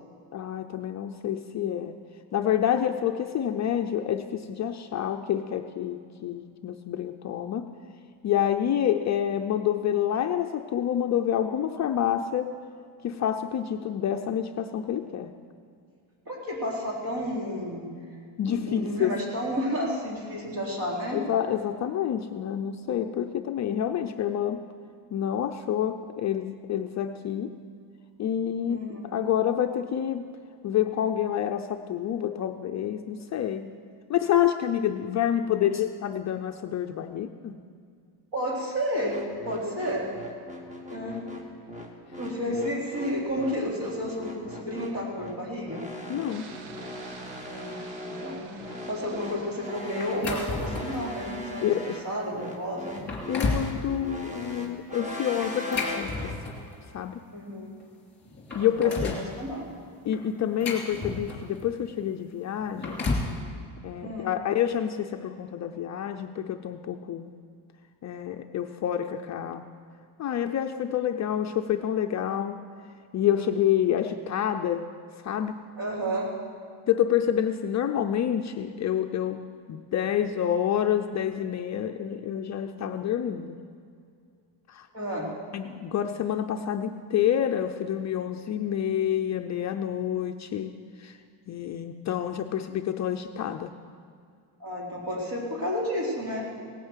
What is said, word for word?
Ai, também não sei se é. Na verdade, ele falou que esse remédio é difícil de achar, o que ele quer que, que, que meu sobrinho toma. E aí é, mandou ver lá em Araçatuba, mandou ver alguma farmácia que faça o pedido dessa medicação que ele quer. Por que passar tão difícil? Mas tão assim, difícil de achar, né? Exa exatamente, né? Não sei porque também. Realmente, minha irmã não achou eles, eles aqui. E hum. agora vai ter que ver com alguém lá em Araçatuba, talvez, não sei. Mas você acha que a amiga do verme poderia estar me dando essa dor de barriga? Pode ser, pode ser. É. Se, se, como que o seu, seu sobrinho tá com dor de barriga? Não. Passou alguma coisa que você comeu? Não. Você cansada, nervosa? Eu ando ansiosa com a sabe? Uhum. E eu percebi, e, e também eu percebi que depois que eu cheguei de viagem, é, aí eu já não sei se é por conta da viagem, porque eu tô um pouco é, eufórica com a... Ah, a viagem foi tão legal, o show foi tão legal, e eu cheguei agitada, sabe? Uhum. Eu tô percebendo assim, normalmente, eu, eu dez horas, dez e meia, eu já estava dormindo. Agora, semana passada inteira, eu fui dormir onze e meia, meia-noite. Então, já percebi que eu tô agitada. Ah, então pode ser por causa disso, né?